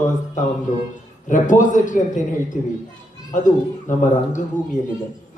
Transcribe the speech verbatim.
ಒಂದು ರೆಪಾಸಿಟರಿ ಅಂತ ಏನು ಹೇಳ್ತೀವಿ, ಅದು ನಮ್ಮ ರಂಗಭೂಮಿಯಲ್ಲಿದೆ.